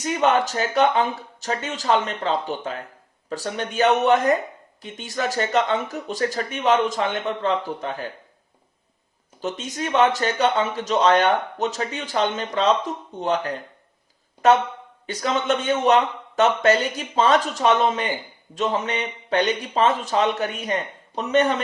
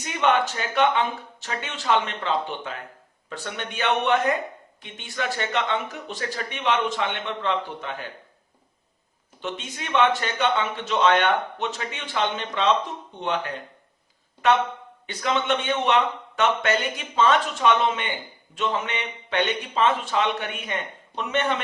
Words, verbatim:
इसी बार छह का अंक छठी उछाल में प्राप्त होता है। प्रश्न में दिया हुआ है कि तीसरा छह का अंक उसे छठी बार उछालने पर प्राप्त होता है। तो तीसरी बार छह का अंक जो आया वो छठी उछाल में प्राप्त हुआ है। तब इसका मतलब ये हुआ तब पहले की पांच उछालों में जो हमने पहले की पांच उछाल करी हैं उनमें हमें